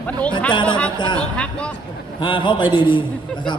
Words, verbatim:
มันโดนหักก็หักมันโดนหักก็พาเข้าไปดีๆนะครับ